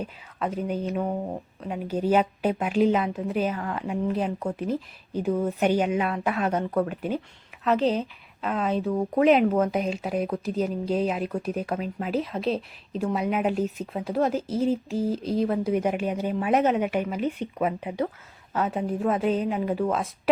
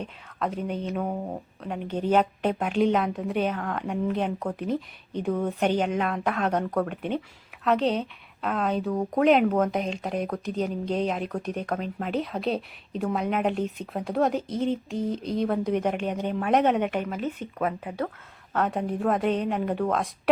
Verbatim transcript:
ಅದರಿಂದ ಏನೋ ನನಗೆ ರಿಯಾಕ್ಟೇ ಬರಲಿಲ್ಲ ಅಂತಂದರೆ ನನಗೆ ಅನ್ಕೋತೀನಿ ಇದು ಸರಿಯಲ್ಲ ಅಂತ ಹಾಗೆ ಅನ್ಕೋಬಿಡ್ತೀನಿ. ಹಾಗೆ ಇದು ಕೂಳೆ ಅಣಬು ಅಂತ ಹೇಳ್ತಾರೆ, ಗೊತ್ತಿದೆಯಾ ನಿಮಗೆ? ಯಾರಿಗೆ ಗೊತ್ತಿದೆ ಕಮೆಂಟ್ ಮಾಡಿ. ಹಾಗೆ ಇದು ಮಲೆನಾಡಲ್ಲಿ ಸಿಕ್ಕುವಂಥದ್ದು. ಅದೇ ಈ ರೀತಿ ಈ ಒಂದು ಇದರಲ್ಲಿ ಅಂದರೆ ಮಳೆಗಾಲದ ಟೈಮಲ್ಲಿ ಸಿಕ್ಕುವಂಥದ್ದು ತಂದಿದ್ರು. ಆದರೆ ನನಗದು ಅಷ್ಟು